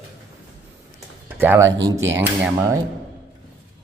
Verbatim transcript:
Trả lại hiện trạng nhà mới.